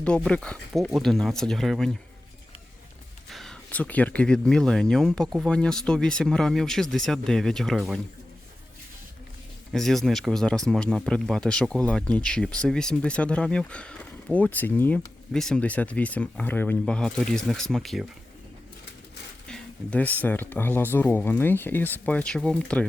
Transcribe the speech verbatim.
Добрик по одинадцять гривень. Цукерки від Millennium, пакування сто вісім грамів, шістдесят дев'ять гривень. Зі знижкою зараз можна придбати шоколадні чіпси вісімдесят грамів по ціні вісімдесят вісім гривень. Багато різних смаків. Десерт глазурований із печивом тридцять